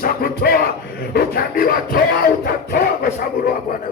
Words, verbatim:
takutoa. Ukaambiwa toa, utatoa kwa sababu Roho wa Bwana